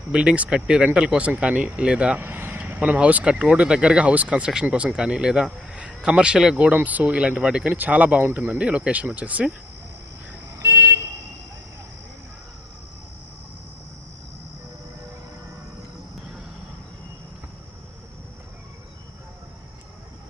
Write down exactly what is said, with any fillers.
Buildings కట్టి rental కోసం కానీ, లేదా మనం హౌస్ కట్ రోడ్డు దగ్గరగా హౌస్ కన్స్ట్రక్షన్ కోసం కానీ, లేదా కమర్షియల్గా గోడౌన్స్ ఇలాంటి వాటికి కానీ చాలా బాగుంటుందండి లొకేషన్ వచ్చేసి.